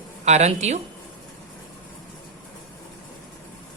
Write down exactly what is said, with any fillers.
Aren't you?